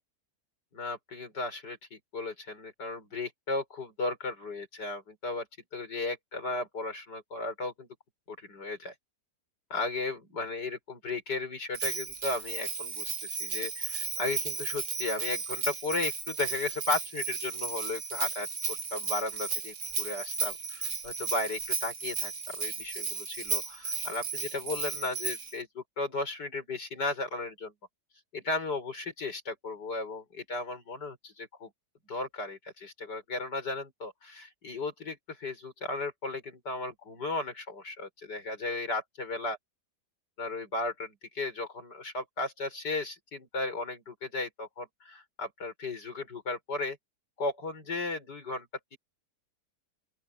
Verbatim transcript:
না, আপনি কিন্তু আসলে ঠিক বলেছেন। কারণ ব্রেকটাও খুব দরকার রয়েছে। আমি তো আবার চিন্তা করি যে একটানা পড়াশোনা করাটাও কিন্তু খুব কঠিন হয়ে যায়। আগে মানে এরকম ব্রেকের বিষয়টা কিন্তু আমি এখন বুঝতেছি যে আগে কিন্তু সত্যি আমি এক ঘন্টা পড়ে একটু দেখা গেছে পাঁচ মিনিটের জন্য হলেও একটু হাঁটাহাঁটি করতাম। বারান্দা থেকে একটু ঘুরে আসতাম। হয়তো বাইরে একটু তাকিয়ে থাকতাম। এই বিষয়গুলো ছিল। আর আপনি যেটা বললেন না যে ফেসবুকটাও দশ মিনিটের বেশি না চালানোর জন্য। এটা আমি অবশ্যই চেষ্টা করব এবং এটা আমার মনে হচ্ছে যে খুব দরকার এটা চেষ্টা করা। কেননা জানেন তো এই অতিরিক্ত ফেসবুক চালানোর ফলে কিন্তু আমার ঘুমেও অনেক সমস্যা হচ্ছে। দেখা যায় ওই রাত্রেবেলা আপনার ওই বারোটা টার দিকে যখন সব কাজ-টাজ শেষ, চিন্তায় অনেক ঢুকে যাই, তখন আপনার ফেসবুকে ঢুকার পরে কখন যে দুই ঘন্টা